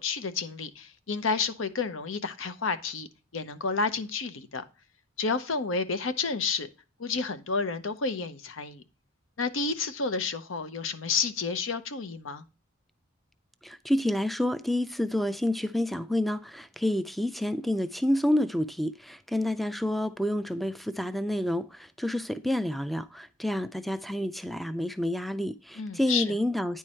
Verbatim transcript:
趣的经历，应该是会更容易打开话题，也能够拉近距离的。只要氛围别太正式，估计很多人都会愿意参与。那第一次做的时候，有什么细节需要注意吗？具体来说，第一次做兴趣分享会呢，可以提前定个轻松的主题，跟大家说不用准备复杂的内容，就是随便聊聊，这样大家参与起来啊没什么压力。嗯，建议是。领导